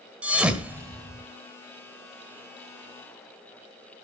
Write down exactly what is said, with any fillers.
(no speech)